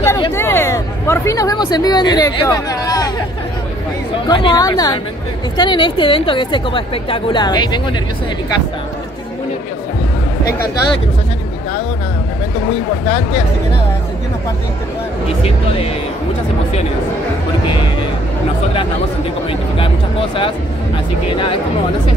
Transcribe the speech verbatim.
ustedes? Por fin nos vemos en vivo en directo. ¿Cómo andan? Están en este evento que es como espectacular. Hey, vengo nerviosa de mi casa. Estoy muy nerviosa. Encantada de que nos hayan invitado, nada, un evento muy importante, así que nada, sentirnos parte de este lugar. Y siento de muchas emociones, porque nosotras nos vamos a sentir como identificadas muchas cosas, así que nada, es como, no sé,